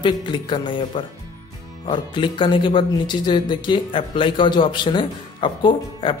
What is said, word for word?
पे क्लिक करना है यहाँ पर, और क्लिक करने के बाद नीचे जो देखिए अप्लाई का जो ऑप्शन है, आपको